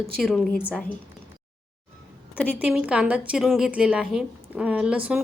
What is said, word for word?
चिरून घ्यायचा आहे। तर इथे मी कांदा चिरून घेतलेला आहे। लसूण